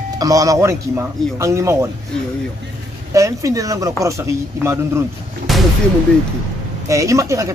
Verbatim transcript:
ama ama wori kima angi ma wori iyo iyo e mfinde nango na korosa ki ima dundrun iyo fi mu mbeki e ima